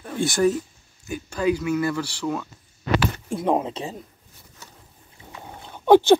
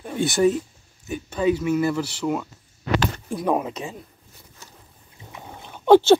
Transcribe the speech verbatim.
You see, it pays me never to sort. He's not on again. I just